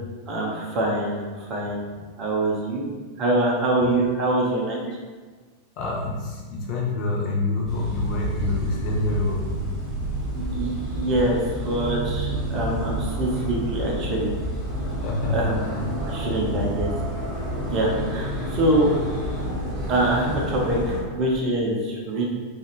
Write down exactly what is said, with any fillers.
I'm fine, fine. How was you? How how you? How was your night? Uh, it's it went well, and you hope you went you slept very well. Y- yes, but um, I'm still sleepy actually. Um, I shouldn't like this. Yeah. So uh, I have a topic which is